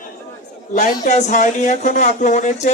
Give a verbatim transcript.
line touch হয়নি এখনো আক্রমণের চেয়ে